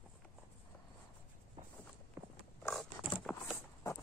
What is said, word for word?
(no speech)